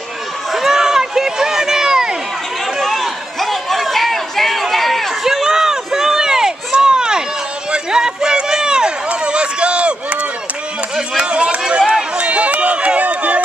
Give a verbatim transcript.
Come on, keep running! Come on, boy, down, down, down! Chill out, Billy! Come on! You're halfway there! Let's go!